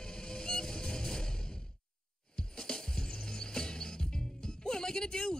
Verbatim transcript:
What am I gonna do?